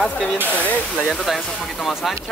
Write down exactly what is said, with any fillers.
Más que bien se ve, la llanta también es un poquito más ancha.